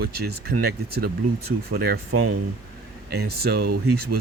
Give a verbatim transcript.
which is connected to the Bluetooth for their phone. And so he was